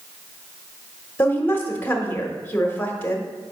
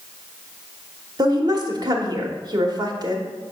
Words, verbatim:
Though he must have come here, he reflected,